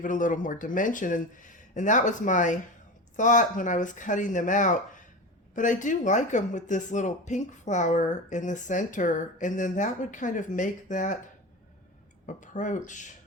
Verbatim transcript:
give it a little more dimension. And, and that was my thought when I was cutting them out. But I do like them with this little pink flower in the center, and then that would kind of make that approach